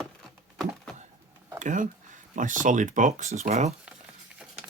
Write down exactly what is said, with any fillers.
Go. Nice solid box as well.